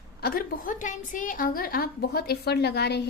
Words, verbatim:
अगर बहुत टाइम से अगर आप बहुत एफर्ट लगा रहे